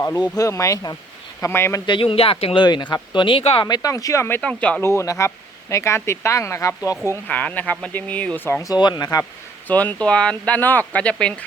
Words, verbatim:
เจาะรูเพิ่มไหมนะทำไมมันจะยุ่งยากจังเลยนะครับตัวนี้ก็ไม่ต้องเชื่อมไม่ต้องเจาะรูนะครับในการติดตั้งนะครับตัวโครงผานนะครับมันจะมีอยู่สองโซนนะครับโซนตัวด้านนอกก็จะเป็น